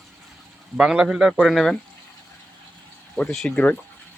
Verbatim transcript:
Bangla filter করে নেবেন অতি শীঘ্রই।